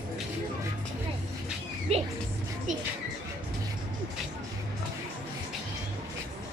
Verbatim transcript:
This, this.